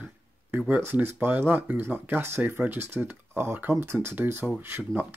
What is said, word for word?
who works on this boiler, who is not gas safe registered or competent to do so, should not